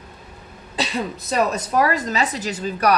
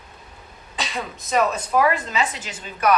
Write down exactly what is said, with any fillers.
So as far as the messages we've got,